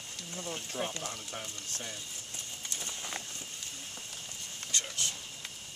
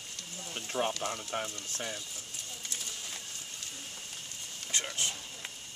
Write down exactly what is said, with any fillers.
Been dropped a hundred times in the sand. Cheers.